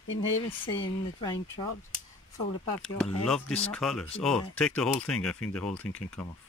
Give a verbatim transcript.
In here and seeing the raindrops fall above your I head. I love these colours. Oh, take the whole thing. I think the whole thing can come off.